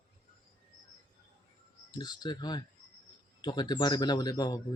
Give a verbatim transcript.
दिसतंय काय तो का ते बारे बेला बोले बाबा